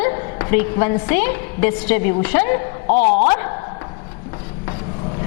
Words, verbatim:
frequency distribution or